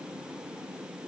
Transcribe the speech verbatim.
(no speech)